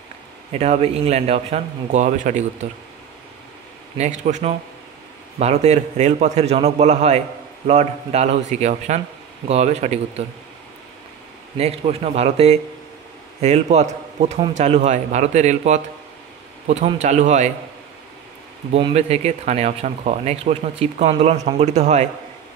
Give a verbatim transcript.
এটা হবে ইংল্যান্ডে, অপশান গ হবে সঠিক উত্তর। নেক্সট প্রশ্ন, ভারতের রেলপথের জনক বলা হয় লর্ড ডালহৌসিকে, অপশান গ হবে সঠিক উত্তর। নেক্সট প্রশ্ন, ভারতে রেলপথ প্রথম চালু হয় ভারতে রেলপথ প্রথম চালু হয় বোম্বে থেকে থানে, অপশান খ। নেক্সট প্রশ্ন, চিপকো আন্দোলন সংগঠিত হয়